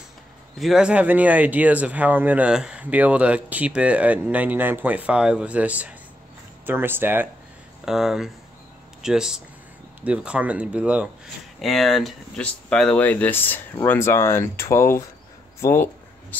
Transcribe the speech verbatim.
If you guys have any ideas of how I'm going to be able to keep it at ninety-nine point five with this thermostat, um, just leave a comment below. And just by the way, this runs on twelve volt